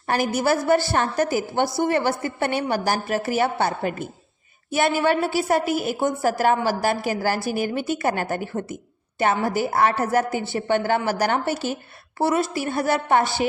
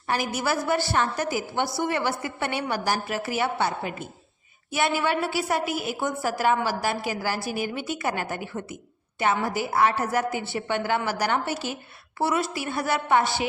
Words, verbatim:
आणि दिवसभर शांततेत व सुव्यवस्थितपणे मतदान प्रक्रिया पार पडली। या निवडणुकीसाठी एकूण सतरा मतदान केंद्रांची निर्मिती करण्यात आली होती। त्यामध्ये आठ हजार तीनशे पंधरा मतदारांपैकी पुरुष तीन हजार पाचशे